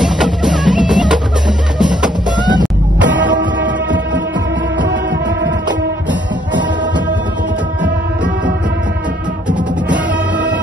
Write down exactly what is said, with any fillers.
(no speech)